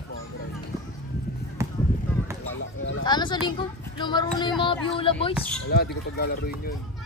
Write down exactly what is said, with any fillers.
Sana sa linggo, lumaro na yung mga Beulah boys. Wala, di ko paglalaroin yun.